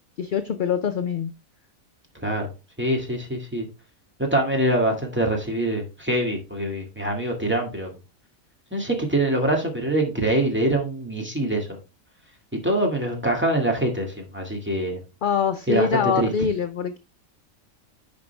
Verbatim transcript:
dieciocho pelotazos mínimo. Claro, sí, sí, sí, sí. Yo también era bastante de recibir heavy, porque mi- mis amigos tiraban, pero no sé qué tienen los brazos, pero era increíble, era un misil eso. Y todo me lo encajaban en la jeta encima, así que Oh, sí, era era bastante triste. horrible, porque